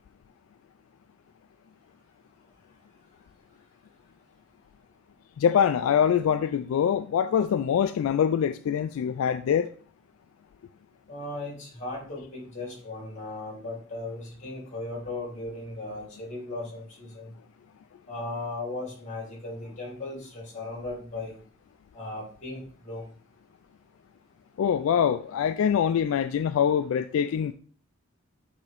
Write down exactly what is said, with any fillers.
Japan, I always wanted to go. What was the most memorable experience you had there? Uh, it's hard to pick just one, uh, but uh, visiting Kyoto during uh, cherry blossom season uh, was magical. The temples were surrounded by uh, pink bloom. Oh wow, I can only imagine how breathtaking